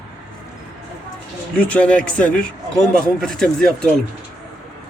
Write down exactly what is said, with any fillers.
Lütfen herkese bir kon bakımı peteklerimizi yaptıralım.